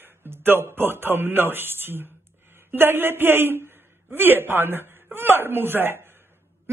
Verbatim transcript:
do potomności. Najlepiej, wie pan, w marmurze.